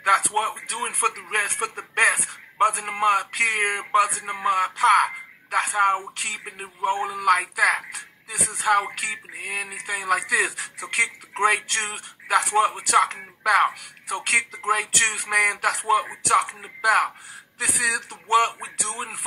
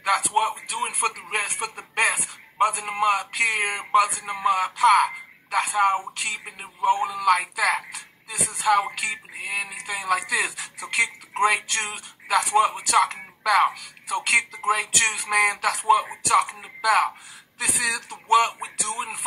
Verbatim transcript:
That's what we're doing for the rest, for the best. Buzzing in my pier, buzzing in my pie. That's how we're keeping it rolling like that. This is how we're keeping anything like this. So kick the grape juice, that's what we're talking about. So kick the grape juice, man, that's what we're talking about. This is the what we're doing.